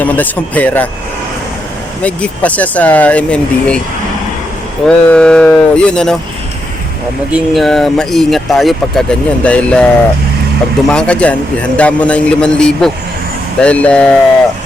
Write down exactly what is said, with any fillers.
naman na siyang pera. May gift pa siya sa M M D A. So yun ano, uh, maging uh, maingat tayo pagka ganyan, dahil uh, pag dumaan ka dyan, ihanda mo na yung limang libo dahil uh,